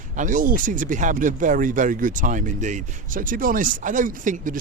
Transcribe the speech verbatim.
and they all seem to be having a very, very good time indeed. So to be honest, I don't think the